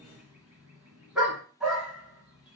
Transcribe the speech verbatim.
(no speech)